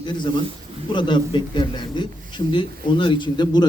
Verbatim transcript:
zaman burada beklerlerdi. Şimdi onlar için de burada